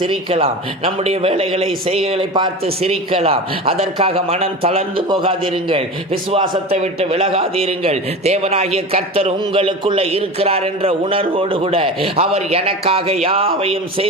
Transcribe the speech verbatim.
சிரிக்கலாம், நம்முடைய வேலைகளை செய்கைகளை பார்த்து சிரிக்கலாம். அதற்காக மனம் தளர்ந்து போகாதிருங்கள், விசுவாசத்தை விட்டு விலகாதிருங்கள். தேவனாகிய கர்த்தர் உங்களுக்குள்ள இருக்கிறார் என்ற உணர்வோடு கூட அவர் எனக்காக யாவையும்